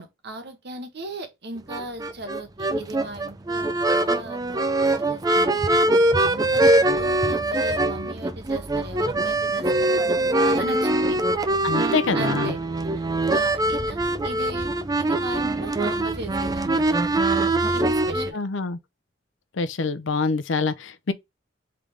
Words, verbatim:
ఆరోగ్యానికి ఇంకా చదువుకి ఇది నా ఇంట్లో బాగా చేస్తుంది. ఇంకా ఎవరి మమ్మీ అయితే చేస్తారు, ఎవరి అమ్మ అయితే చేస్తారో వాళ్ళకి బాగా నచ్చింది. అంతే కదా! అంతే. ఆ! ఇలా ఇది ఇది మా ఇంట్లో మా అమ్మ చేసేదనమాట. ఇది స్పెషల్. ఆహా! స్పెషల్ బావుంది చాలా. మీ